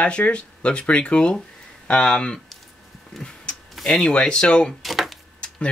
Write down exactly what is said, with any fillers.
flashers. Looks pretty cool. Um, anyway, so